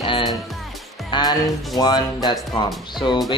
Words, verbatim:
and an one dot com. So